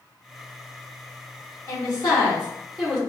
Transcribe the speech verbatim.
And besides, there was